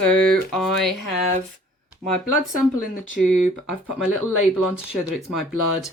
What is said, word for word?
So I have my blood sample in the tube. I've put my little label on to show that it's my blood.